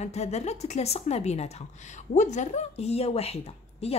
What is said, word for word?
ذرات تتلاصق ما بيناتها، والذره هي واحده، هي